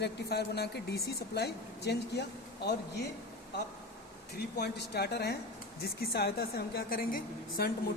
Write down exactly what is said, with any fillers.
Rectifier बना के DC supply change किया। और ये आप थ्री पॉइंट स्टार्टर हैं जिसकी सहायता से हम क्या करेंगे, शंट मोटर